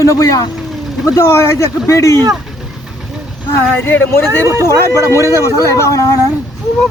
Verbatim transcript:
নবইয়া এবার তো এই যে বেড়ি হ্যাঁ রে মরে যাইব তো হয় বড় মরে যাইব সালা বাবা না না